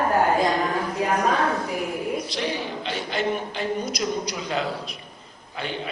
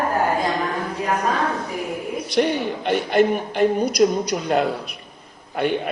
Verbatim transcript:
Diamante. Sí, hay, hay, hay mucho en muchos lados. Hay,